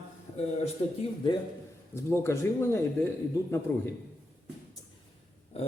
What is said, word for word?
штатів, де з блока живлення йде, йдуть напруги.